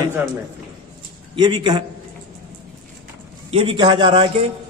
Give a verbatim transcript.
ये भी कह ये भी कहा जा रहा है कि